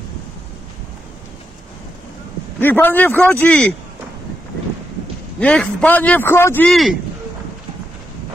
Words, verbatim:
Niech pan nie wchodzi! Niech pan nie wchodzi!